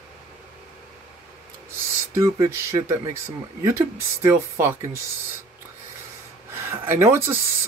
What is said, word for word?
stupid shit that makes them... YouTube still fucking... I know it's a